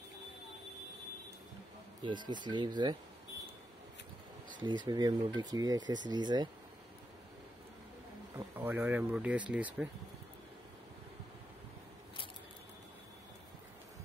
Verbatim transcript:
ये इसकी स्लीव्स है, स्लीव्स पे भी एम्ब्रॉयडरी की हुई है, एक्सेसरीज है, ऑल ओवर एम्ब्रॉयडरी है स्लीव्स पे।